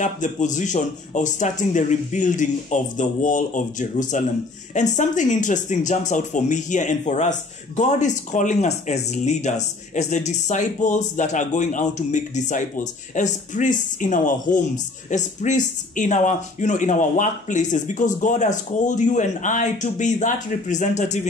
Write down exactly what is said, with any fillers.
up the position of starting the rebuilding of the wall of Jerusalem. And something interesting jumps out for me here and for us. God is calling us as leaders, as the disciples that are going out to make disciples, as priests in our homes, as priests in our, you know, in our workplaces, because God has called you and I to be that representative